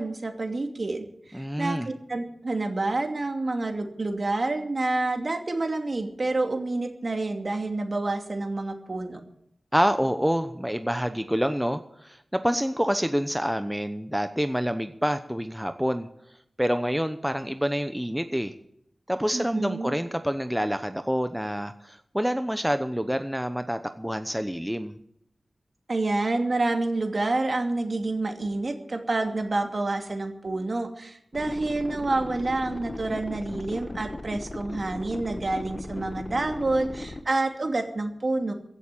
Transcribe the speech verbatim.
sa paligid. Hmm. Nakita ka na ba ng mga lu lugar na dati malamig pero uminit na rin dahil nabawasan ng mga puno? Ah, oo, maibahagi ko lang 'no. Napansin ko kasi dun sa amin, dati malamig pa tuwing hapon. Pero ngayon parang iba na yung init eh. Tapos ramdam ko rin Mm. kapag naglalakad ako na wala nang masyadong lugar na matatakbuhan sa lilim. Ayan, maraming lugar ang nagiging mainit kapag nababawasan ng puno dahil nawawala ang natural na lilim at preskong hangin na galing sa mga dahon at ugat ng puno.